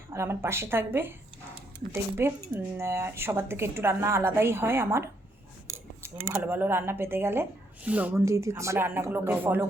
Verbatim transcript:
আর আমার পাশে থাকবে, দেখবে সবার থেকে একটু রান্না আলাদাই হয় আমার, ভালো ভালো রান্না পেতে গেলে লবণ দিয়ে দিচ্ছি। আমার রান্নাগুলোকে ফলো